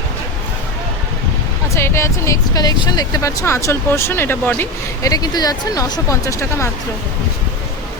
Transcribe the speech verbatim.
আচ্ছা, এটা আছে নেক্সট কালেকশন, দেখতে পাচ্ছ আঁচল পোর্শন, এটা বডি, এটা কিন্তু যাচ্ছে নশো পঞ্চাশ টাকা মাত্র।